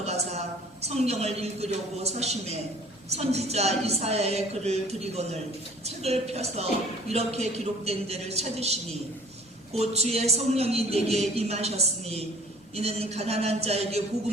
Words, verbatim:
가사 성경을 읽으려고 서심해 선지자 이사야의 글을 드리거늘 책을 펴서 이렇게 기록된 데를 찾으시니 곧 주의 성령이 내게 임하셨으니 이는 가난한 자에게 복음을